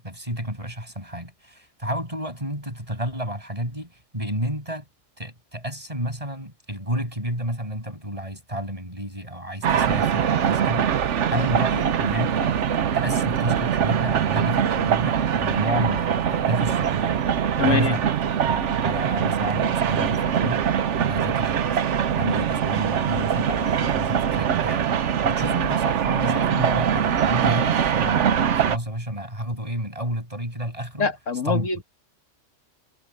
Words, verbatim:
نفسيتك ما تبقاش احسن حاجه. تحاول طول الوقت ان انت تتغلب على الحاجات دي بان انت ت- تقسم مثلا الجول الكبير ده، مثلا ان انت بتقول عايز تتعلم انجليزي او عايز تسافر او عايز كده. حاول بقى إن أنت تقسم الجزء الكبير ده او الهدف الكبير ده لمجموعه من الاهداف الصغيره. ماشي. مثلا انا مثلا عندي اسبوعين في الترم هذاكر انجلش، عندي اسبوعين بعدها مثلا هذاكر في التراك بتاعي. هتشوف ان مثلا حوالي اسبوعين ورا بعض انت هدفك خلاص يا باشا انا هاخده ايه من اول الطريق كده لاخره لا، ما هو اسطمبة.